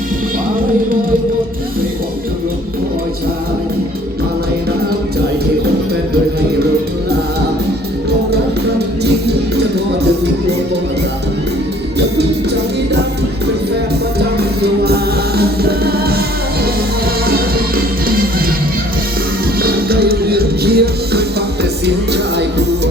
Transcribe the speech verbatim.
อะไรลอยวนในห้องถล่มพ่อชายอะไรน้ำใจของแฟนด้วยให้ลงลาก็รักกันจริงจะทอดจะทิ้งลงตัวเราจะพึ่งใจดำเป็นแฟนประจำตัวใจเรียบเคียงเคยฟังแต่เสียงชาย